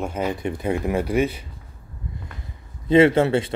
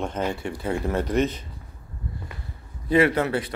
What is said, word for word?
Həyətəvi təqdim edirik. Yerdən beş